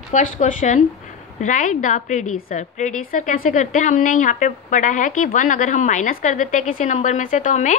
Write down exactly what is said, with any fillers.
First question, right the प्रेडिसर। प्रेडिसर कैसे करते हैं, हमने यहाँ पे पढ़ा है कि वन अगर हम माइनस कर देते हैं किसी नंबर में से तो हमें